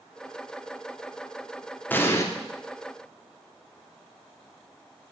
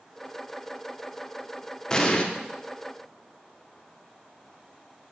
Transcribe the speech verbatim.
(no speech)